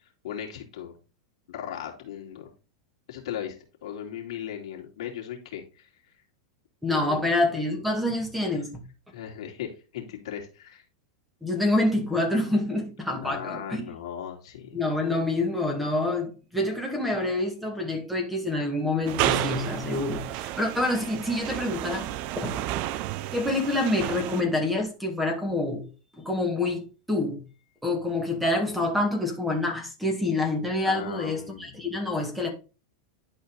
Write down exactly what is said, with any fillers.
un éxito rotundo. Esa te la viste. O soy mi millennial. Ve, yo soy qué. Yo No, soy espérate, ¿cuántos años tienes? veintitrés. Yo tengo veinticuatro. Tampoco. Ah, no, sí. No, es lo mismo, no. Pues yo creo que me habré visto Proyecto X en algún momento, sí, o sea, seguro. Pero bueno, si, si yo te preguntara, ¿qué película me recomendarías que fuera como, como muy tú? O como que te haya gustado tanto que es como, nah, es que si la gente ve algo de esto, Ah, me decir, "Ah, no, es que le...